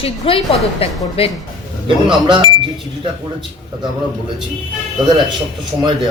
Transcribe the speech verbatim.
শীঘ্রই পদত্যাগ করবেন। দেখুন, আমরা যে চিঠিটা করেছি তাতে আমরা বলেছি তাদের এক সপ্তাহ সময় দেওয়া